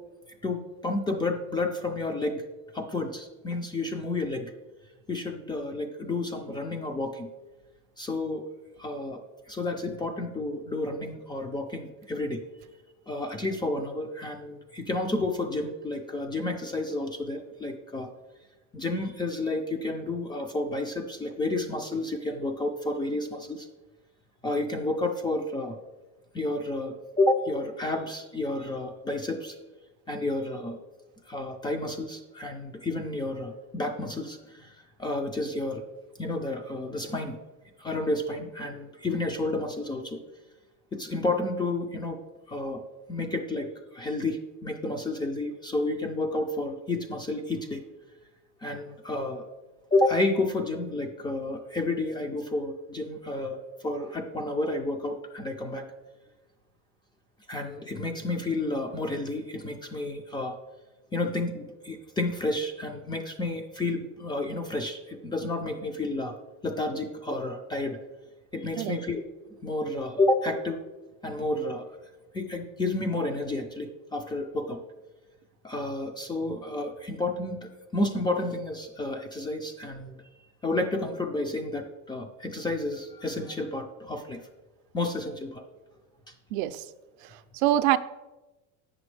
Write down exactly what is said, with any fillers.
to pump the blood blood from your leg upwards means you should move your leg. You should uh, like do some running or walking. So uh, so that's important to do running or walking every day, uh, at least for one hour. And you can also go for gym, like uh, gym exercise is also there. Like uh, gym is like you can do uh, for biceps, like various muscles. You can work out for various muscles. Uh, you can work out for uh, your uh, your abs, your uh, biceps, and your uh, uh, thigh muscles, and even your uh, back muscles, uh, which is your you know the uh, the spine, around your spine, and even your shoulder muscles also. It's important to you know uh, make it like healthy, make the muscles healthy, so you can work out for each muscle each day. And uh, I go for gym like uh, every day. I go for gym uh, for at one hour. I work out and I come back, and it makes me feel uh, more healthy. It makes me uh, you know think think fresh, and makes me feel uh, you know fresh. It does not make me feel uh, lethargic or uh, tired. It makes me Correct. feel more uh, active and more uh, it, it gives me more energy actually after workout. Uh, so uh, important most important thing is uh, exercise. And I would like to conclude by saying that uh, exercise is essential part of life, most essential part. Yes. So thank